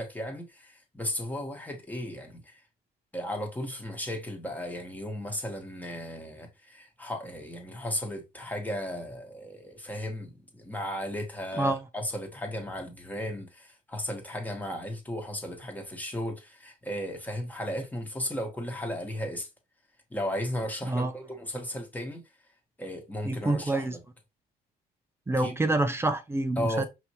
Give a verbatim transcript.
لك يعني. بس هو واحد ايه يعني، على طول في مشاكل بقى. يعني يوم مثلا آه، ح- يعني حصلت حاجة، آه، فاهم، مع عائلتها، اه. حصلت حاجة مع الجيران، حصلت حاجة مع عيلته، حصلت حاجة في الشغل. آه، فاهم، حلقات منفصلة وكل حلقة ليها اسم. لو عايزني ارشح لك اه. برضه مسلسل تاني، آه، ممكن يكون ارشح كويس برضه. لك. لو في كده رشح لي مسلسل. اه